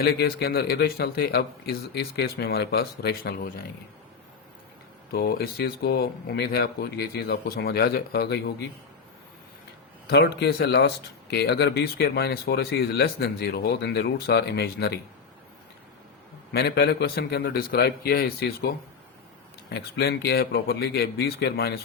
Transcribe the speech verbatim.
पहले केस के अंदर इरेशनल थे, अब इस इस केस में हमारे पास रेशनल हो जाएंगे। तो इस चीज़ को उम्मीद है आपको ये चीज़ आपको समझ आ, आ गई होगी। थर्ड केस है लास्ट के अगर B square minus four A C is less than zero हो then the roots are imaginary. मैंने पहले क्वेश्चन के अंदर डिस्क्राइब किया है, इस चीज़ को एक्सप्लेन किया है प्रॉपरली कि बी स्क्वायर माइनस